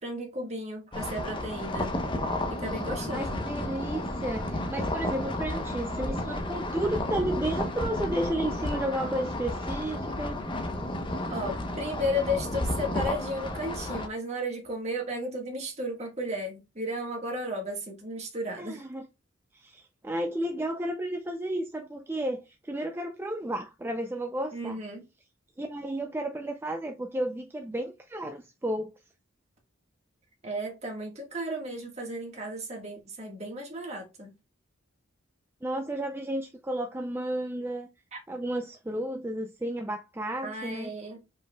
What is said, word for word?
frango em cubinho pra ser a proteína. Fica bem gostoso. Ai, que delícia! Mas, por exemplo, frente, você mistura com tudo que tá ali dentro ou você deixa ele em cima de alguma coisa específica? Ó, primeiro eu deixo tudo separadinho no cantinho, mas na hora de comer eu pego tudo e misturo com a colher. Vira uma gororoba, assim, tudo misturado. Ai, que legal, eu quero aprender a fazer isso, sabe por quê? Primeiro eu quero provar, pra ver se eu vou gostar. Uhum. E aí eu quero aprender a fazer, porque eu vi que é bem caro os poucos. É, tá muito caro mesmo. Fazendo em casa sai bem, sai bem mais barato. Nossa, eu já vi gente que coloca manga, algumas frutas assim, abacate, né? Ai,